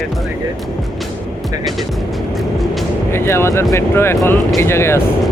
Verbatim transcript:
এই যে আমাদের মেট্রো এখন এই জায়গায় আছে।